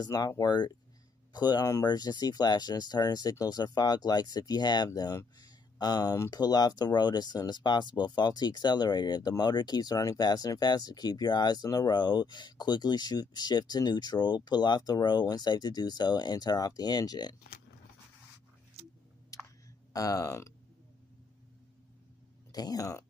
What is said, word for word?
does not work, put on emergency flashers, turn signals, or fog lights if you have them. Um, pull off the road as soon as possible. Faulty accelerator. The motor keeps running faster and faster. Keep your eyes on the road. Quickly shoot, shift to neutral. Pull off the road when safe to do so, and turn off the engine. Um, damn.